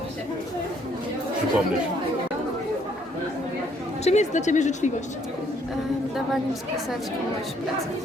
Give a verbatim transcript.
Przypomnieć. Czym jest dla Ciebie życzliwość? Dawaniem z pisaczkiem bądź pracy.